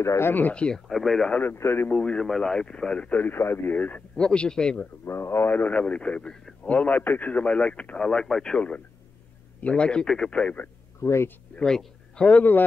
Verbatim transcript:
I'm with you. I've made one hundred thirty movies in my life out of thirty-five years. What was your favorite? Oh, I don't have any favorites. All my pictures are my like, are like my children. You I like can't your... pick a favorite. Great, you great. Know? Hold the line.